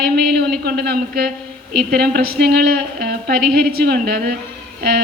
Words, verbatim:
ൂന്നിക്കൊണ്ട് നമുക്ക് ഇത്തരം പ്രശ്നങ്ങൾ പരിഹരിച്ചുകൊണ്ട് അത്